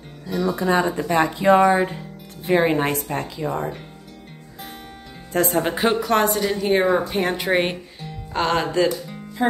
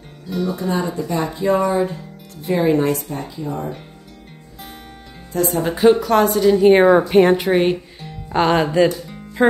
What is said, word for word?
And looking out at the backyard, it's a very nice backyard. It does have a coat closet in here or pantry. Uh, the